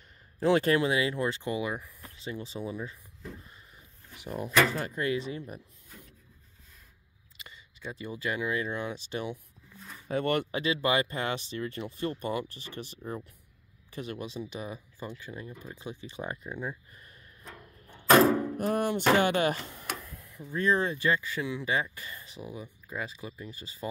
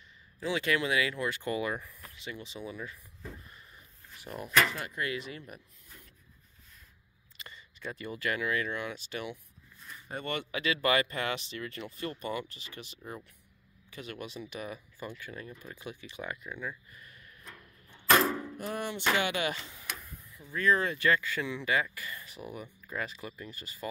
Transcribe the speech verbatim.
It only came with an eight horse Kohler, single cylinder. So it's not crazy, but it's got the old generator on it still. I was I did bypass the original fuel pump just because or because it wasn't uh, functioning. I put a clicky clacker in there. Um, it's got a rear ejection deck, so the grass clippings just fall.